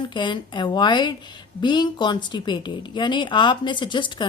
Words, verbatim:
can avoid being constipated, यानी आपने suggest